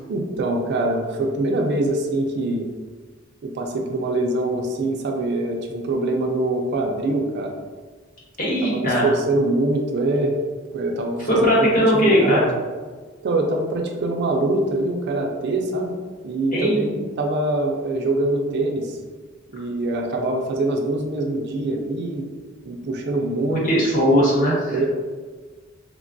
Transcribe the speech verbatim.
Então, cara, foi a primeira vez assim que eu passei por uma lesão assim, sabe? Eu tive um problema no quadril, cara. Eu tava me Eita! esforçando muito, é. Eu tava Foi fazendo praticando o quê, cara? atividade. Então, eu tava praticando uma luta ali, um karatê, sabe? E Ei, também tava eh, jogando tênis. E acabava fazendo as duas no mesmo dia ali, me puxando muito muito. esforço, né?